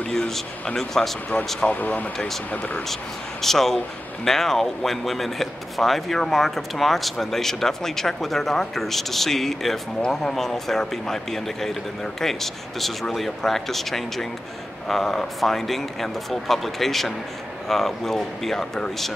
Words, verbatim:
use a new class of drugs called aromatase inhibitors. So now when women hit the five-year mark of tamoxifen, they should definitely check with their doctors to see if more hormonal therapy might be indicated in their case. This is really a practice-changing uh, finding, and the full publication uh, will be out very soon.